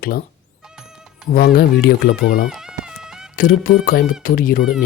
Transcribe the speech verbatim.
வாங்க வீடியோக்குள்ளே போகலாம். திருப்பூர், கோயம்புத்தூர், ஈரோடு